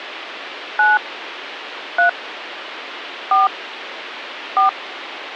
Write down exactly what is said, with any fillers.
(no speech)